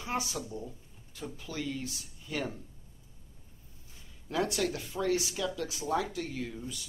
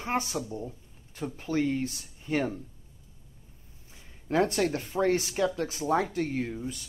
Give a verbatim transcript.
possible to please him. And I'd say the phrase skeptics like to use